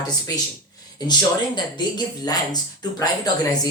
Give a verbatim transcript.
participation, ensuring that they give lands to private organizations